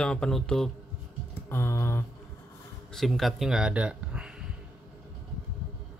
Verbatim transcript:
sama penutup uh, SIM cardnya nggak ada.